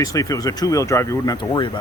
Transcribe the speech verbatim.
Basically, if it was a two-wheel drive, you wouldn't have to worry about it.